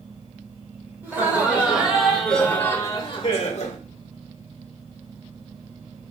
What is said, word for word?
(no speech)